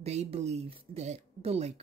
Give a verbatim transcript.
they believe that the Lakers